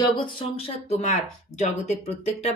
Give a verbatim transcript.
জগৎ সংসার তোমার, জগতের প্রত্যেকটা